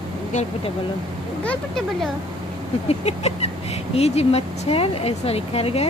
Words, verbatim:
गलपटा बोलो, गलपटा बोलो। ये जी मच्छर सॉरी खरगोश